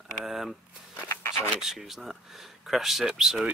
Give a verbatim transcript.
Um, so excuse that. Crash zip, so